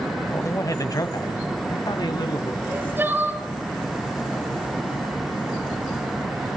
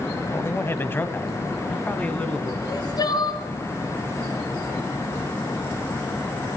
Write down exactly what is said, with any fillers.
Well, he wouldn't have been drunk on it. Probably a little bit.